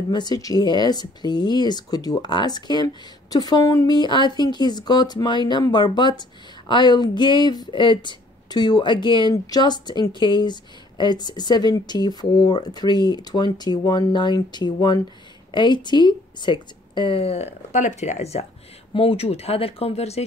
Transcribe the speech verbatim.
message. Yes, please, could you ask him to phone me? I think he's got my number, but I'll give it to you again just in case. It's seventy-four, three twenty-one, ninety-one, eighty-six. uh, طلبتي الأعزاء، موجود هذا الكونفرسيشن